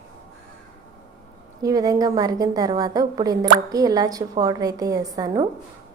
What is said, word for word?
ఈ విధంగా మరిగిన తర్వాత ఇప్పుడు ఇందులోకి ఇలాచీ పౌడర్ అయితే వేస్తాను.